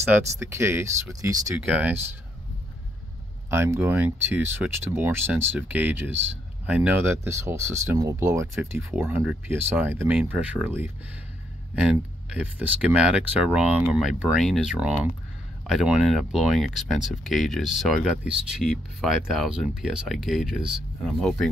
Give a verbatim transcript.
that's the case with these two guys, I'm going to switch to more sensitive gauges. I know that this whole system will blow at fifty-four hundred P S I, the main pressure relief, and if the schematics are wrong or my brain is wrong, I don't want to end up blowing expensive gauges. So I've got these cheap five thousand P S I gauges, and I'm hoping